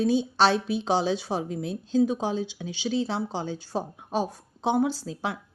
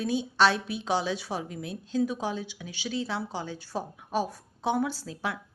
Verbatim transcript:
IP college four women, Hindu college અને Shriram college four of કોમર્સને પણ